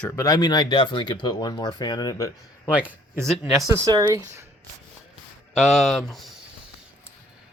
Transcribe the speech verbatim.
Sure, but I mean, I definitely could put one more fan in it, but, like, is it necessary? Um,